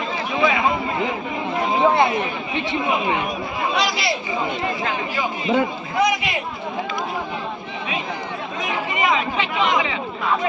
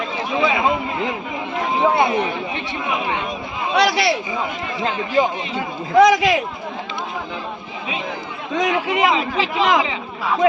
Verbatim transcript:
Okey. Okey.